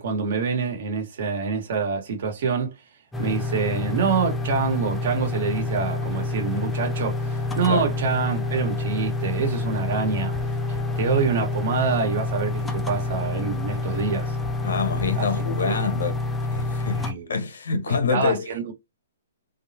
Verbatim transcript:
cuando me ven en en ese en esa situación, me dice: "No, chango", chango se le dice a como decir un muchacho, "No, Claro. chan, era un chiste, eso es una araña, te doy una pomada y vas a ver qué te pasa en en estos días". Vamos, ahí estamos Así que jugando. Cuando estaba te haciendo